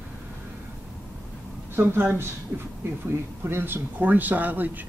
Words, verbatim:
Sometimes if, if we put in some corn silage